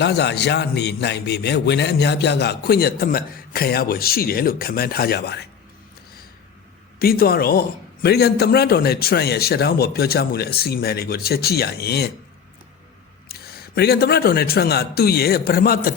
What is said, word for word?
လစာရနေနိုင်ပေမဲ့ဝန်ထမ်းအများပြားကခွင့်ရသတ်မှတ်ခံရပွဲရှိတယ်လို့ခန့်မှန်းထားကြပါတယ်ပြီးတော့အမေရိကန်သမ္မတဒေါ်နယ်ထရန့်ရဲ့ရှက်ဒေါင်းပေါ်ပြောကြားမှုနဲ့အစီအမံတွေကိုတစ်ချက်ကြည့်ရရင်အမေရိကန်သမ္မတဒေါ်နယ်ထရန့်ကသူ့ရဲ့ပထမသက်